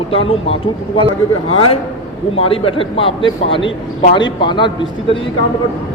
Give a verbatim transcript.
પોતાનું માથું તૂટવા લાગ્યું કે હાય હું મારી બેઠકમાં આપને પાણી પાણી પાના ડિસ્ટ્રી તરીકે કામ કરતો